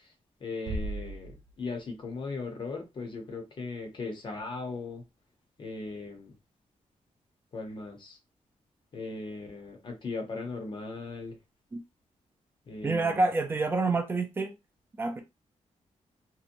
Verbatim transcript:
Eh, y así como de horror, pues yo creo que, que Sao, eh, ¿cuál más? Eh, Actividad Paranormal. Dime eh, acá, ¿y actividad paranormal te viste? La,